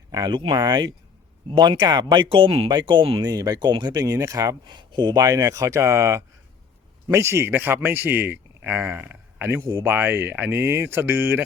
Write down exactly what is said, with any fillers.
อ่าลูกไม้บอลกาบใบกลมใบกลมนี่ใบกลมเขาเป็นอย่างนี้นะครับหูใบเนี่ยเขาจะไม่ฉีกนะครับไม่ฉีกอ่าอันนี้หูใบอันนี้สะดือนะ